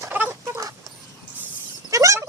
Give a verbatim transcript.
(no speech)